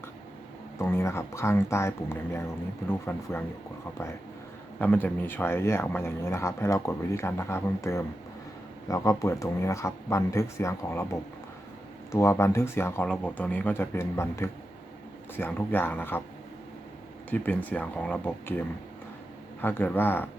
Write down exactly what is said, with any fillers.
ตรงนี้นะครับข้างใต้ปุ่มแดงๆตรงนี้เป็นรูปฟันเฟืองอยู่กดเข้าไปแล้วมันจะมีช้อยแยกออกมาอย่างนี้นะครับให้เรากดวิธีการราคาเพิ่มเติมเราก็เปิดตรงนี้นะครับบันทึกเสียงของระบบตัวบันทึกเสียงของระบบตัวนี้ก็จะเป็นบันทึกเสียงทุกอย่างนะครับที่เป็นเสียงของระบบเกมถ้าเกิดว่า